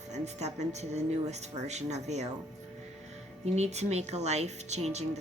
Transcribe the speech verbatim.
and step into the newest version of you. You need to make a life-changing